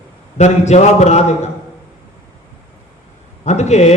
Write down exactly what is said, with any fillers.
దానికి జవాబు రాదు. అందుకే